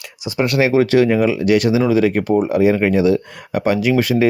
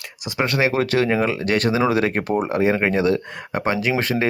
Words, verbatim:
സസ്പെൻഷനെക്കുറിച്ച് ഞങ്ങൾ ജയചന്ദ്രനോട് തിരക്കിയപ്പോൾ അറിയാൻ കഴിഞ്ഞത് പഞ്ചിങ് മെഷീൻ്റെ